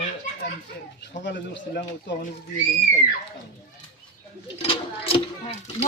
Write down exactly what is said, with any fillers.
সকালে উঠছিলাম তখন দিয়ে দিলাম তাই